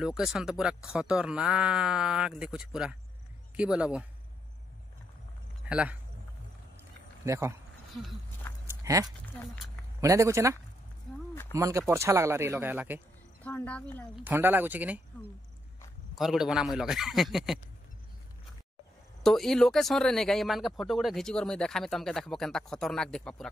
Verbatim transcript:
location तो पूरा खतरनाक देखु पूरा कि बोलबो हैला देखो हैं बढ़िया देखु ना मन के परछा लागला रे लगायला के ठंडा भी लागी ठंडा लागु छै कि नहीं घर गोटे बना मुई लगे तो ई लोकेशन रे ने गई मान के फोटो गोटे घिची कर मुई देखा में तुमके देखबो केनता खतरनाक देखबा पूरा